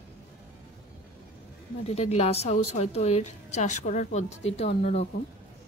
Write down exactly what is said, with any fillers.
But এটা glass house, হয়তো এর চাষ করার পদ্ধতিটা অন্যরকম।